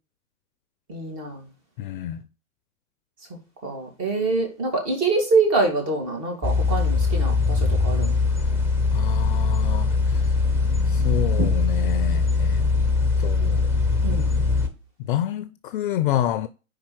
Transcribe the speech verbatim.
いいな。うん。そっか。えー、なんかイギリス以外はどうなん？なんか他にも好きな場所とかあるの？ああ、そうね。えっと、うん。バンクーバーも